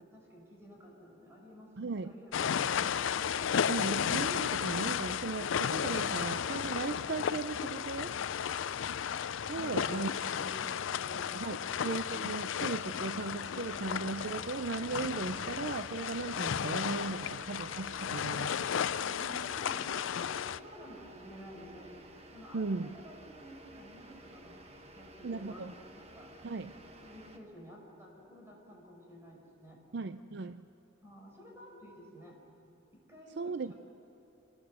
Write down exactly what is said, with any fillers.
はい。まあ、日本とかね、あの、その、やっぱりその、そんなライフサイクルの仕事を、あの、はい、そういうことを作ることをちゃんと作る感じの仕事を何年以上したら、それがなんかのかわらないんだから多分確かと思います。うん。なるほど。はい。はい。はい。そうです。